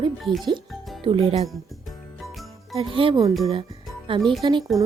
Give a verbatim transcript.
ভেজে তুলে রাখবো। আর হ্যাঁ বন্ধুরা, আমি এখানে কোনো